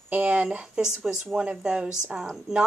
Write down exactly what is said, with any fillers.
and this was one of those um, not